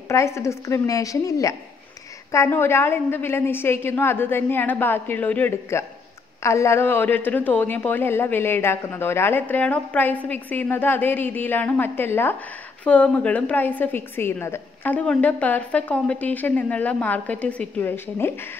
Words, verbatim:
Price discrimination ഇല്ല. കാരണം ഒരാൾ എന്ത് വില നിശ്ചയിക്കുന്നോ അത് തന്നെയാണ് ബാക്കിയുള്ളവരും എടുക്കുക. അല്ലാതെ ഓരോരുത്തരും തോന്നിയ പോലെയല്ല വില ഈടാക്കുന്നത്. ഒരാൾ എത്രയാണോ പ്രൈസ് ഫിക്സ് ചെയ്യുന്നത് അതേ രീതിയിലാണ് മറ്റെല്ലാ ഫേമുകളും പ്രൈസ് ഫിക്സ് ചെയ്യുന്നത്. അതുകൊണ്ട് പെർഫെക്റ്റ് കോമ്പറ്റീഷൻ എന്നുള്ള മാർക്കറ്റ് സിറ്റുവേഷനിൽ